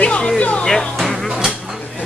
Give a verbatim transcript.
Yeah.